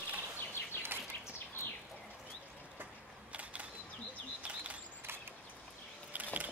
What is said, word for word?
(no speech)